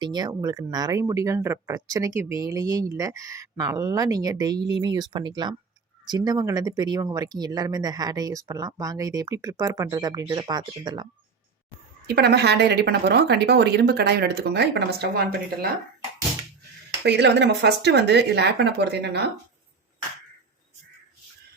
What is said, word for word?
சாப்பிட்டீங்க. உங்களுக்கு நரைமுடிகள்ன்ற பிரச்சனைக்கு வேலையே இல்லை. நல்லா நீங்கள் டெய்லியுமே யூஸ் பண்ணிக்கலாம். சின்னவங்கலேருந்து பெரியவங்க வரைக்கும் எல்லாருமே இந்த ஹேர் டை யூஸ் பண்ணலாம். வாங்க இதை எப்படி ப்ரிப்பேர் பண்ணுறது அப்படின்றத பார்த்துட்டு வந்துடலாம். இப்போ நம்ம ஹேர் டை ரெடி பண்ண போகிறோம். கண்டிப்பாக ஒரு இரும்பு கடாய் ஒன்று எடுத்துக்கோங்க. இப்போ நம்ம ஸ்டவ் ஆன் பண்ணிடலாம். இப்போ இதில் வந்து நம்ம ஃபஸ்ட்டு வந்து இதில் ஆட் பண்ண போகிறது என்னென்னா